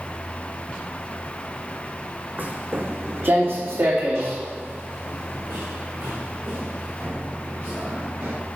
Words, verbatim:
Gents, staircase.